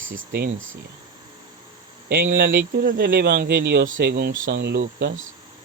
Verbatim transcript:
existencia. En la lectura del Evangelio según San Lucas,